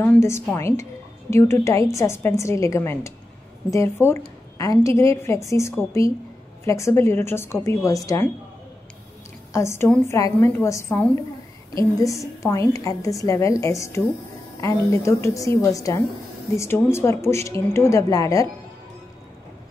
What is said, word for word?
on this point due to tight suspensory ligament. Therefore, antegrade flexiscopy, flexible ureteroscopy was done. A stone fragment was found in this point at this level S two and lithotripsy was done. The stones were pushed into the bladder